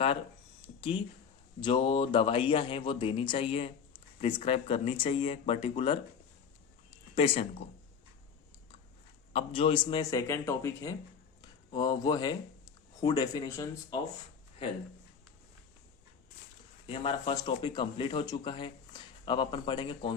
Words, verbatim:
प्रकार की जो दवाइयाँ हैं वो देनी चाहिए, प्रिस्क्राइब करनी चाहिए एक पर्टिकुलर पेशेंट को। अब जो इसमें सेकंड टॉपिक है वो है हु डेफिनेशंस ऑफ हेल्थ। ये हमारा फर्स्ट टॉपिक कंप्लीट हो चुका है। अब अपन पढ़ेंगे कौन